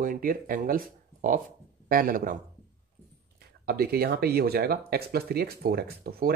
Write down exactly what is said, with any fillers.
Interior angles of parallelogram. अब देखिए यहाँ पे ये हो जाएगा x plus three x four x, तो फोर